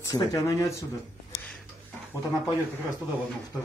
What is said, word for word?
Кстати, она не отсюда. Вот она пойдет как раз туда, в одну, вторую.